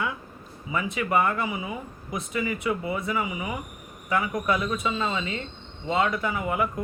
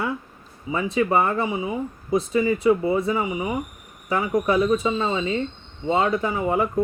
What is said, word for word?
మంచి భాగమును పుష్టినిచ్చు భోజనమును తనకు కలుగుచున్నవని వాడు తన వలకు